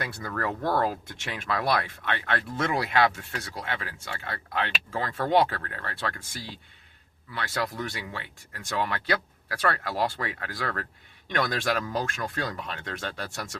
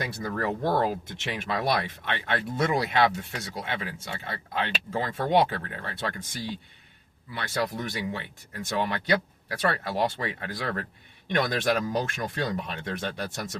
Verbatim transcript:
things in the real world to change my life. I, I literally have the physical evidence. Like I, I'm going for a walk every day, right? So I can see myself losing weight. And so I'm like, yep, that's right. I lost weight. I deserve it. You know, and there's that emotional feeling behind it. There's that, that sense of